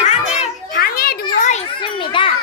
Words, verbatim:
방에, 방에 누워 있습니다.